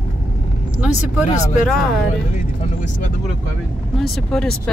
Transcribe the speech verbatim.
Non si può risperare. Guarda, vedi, fanno questo, guarda pure qua, vedi? Non si può risperare.